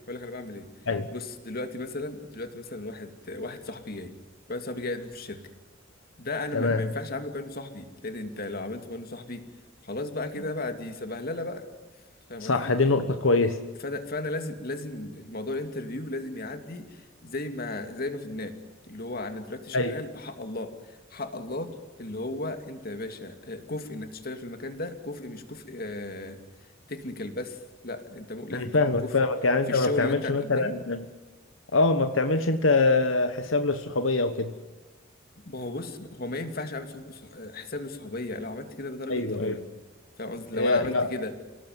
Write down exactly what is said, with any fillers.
اقول لك انا بعمل ايه. ايوه. بص دلوقتي مثلا دلوقتي مثلا واحد واحد صاحبي جاي واحد صاحبي جاي يقدم في الشركه. ده انا ما ما تمام. ينفعش اعمله كانه صاحبي، لان انت لو عملته كانه صاحبي خلاص بقى كده بقى دي سبهلله بقى. فاهم صح، قصدي؟ دي نقطة كويسة. فانا فانا لازم لازم موضوع الانترفيو لازم يعدي زي ما زي ما في النادي، اللي هو انا دلوقتي ايوه. شغال بحق الله. حق الله اللي هو انت يا باشا آه، كفء انك تشتغل في المكان ده، كفء مش كفء آه تكنيكال بس، لا انت م- لازم انا تكون فاهمك كفء فاهمك، يعني في انت ما الشغل اللي انت بتعملش هتقدمه. مثلا، اه ما بتعملش انت حساب للصحوبية وكده. ما هو بص هو ما ينفعش اعمل صح- حساب الصحوبيه، لو عملت كده ده راجل ايوه طيب. ايوه. فاهم قصدي؟ لو انا هي عملت لا. كده